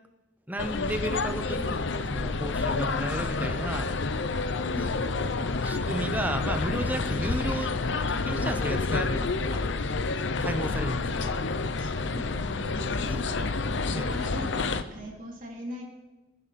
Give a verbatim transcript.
何レベルかごとに構成がもらえるみたいな仕組みが、まあ、無料じゃなくて有料インスタンスが使える開放されるんです。